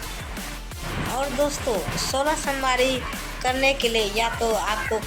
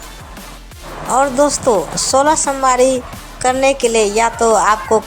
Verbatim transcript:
और दोस्तों सोलह सोमवारी करने के लिए या तो आपको